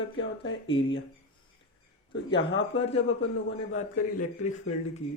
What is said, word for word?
क्या होता है, एरिया। तो यहाँ पर जब अपन लोगों ने बात करी इलेक्ट्रिक फील्ड की,